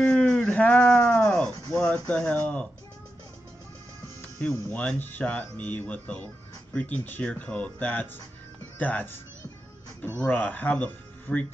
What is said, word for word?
Dude, how? What the hell? He one-shot me with the freaking cheer code. That's, that's, bruh, how the freak